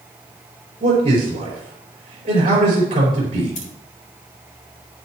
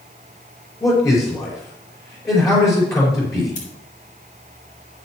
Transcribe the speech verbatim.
What is life, and how does it come to be?